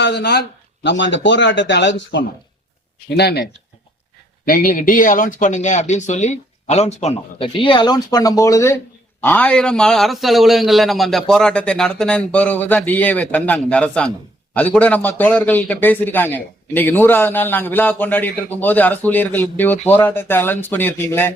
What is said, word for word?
நாள் நம்ம அந்த போராட்டத்தை அலௌன்ஸ் பண்ணோம். என்னன்னு எங்களுக்கு டிஏ அலௌன்ஸ் பண்ணுங்க அப்படின்னு சொல்லி அலௌன்ஸ் பண்ணோம். டிஏ அலௌன்ஸ் பண்ணும் பொழுது ஆயிரம் அரசு அலுவலகங்கள்ல நம்ம அந்த போராட்டத்தை நடத்தின பிறகுதான் டிஏவை தந்தாங்க இந்த அரசாங்கம். அது கூட நம்ம தோழர்கள்கிட்ட பேசியிருக்காங்க. இன்னைக்கு நூறாவது நாள் நாங்க விழா கொண்டாடிட்டு இருக்கும் போது அரசு ஊழியர்கள் இப்படி ஒரு போராட்டத்தை அலௌன்ஸ் பண்ணியிருக்கீங்களே,